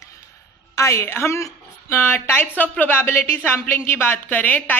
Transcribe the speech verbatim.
आइए हम types of probability sampling की बात करें।